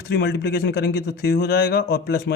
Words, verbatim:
three multiplication करेंगे तो three हो जाएगा और प्लस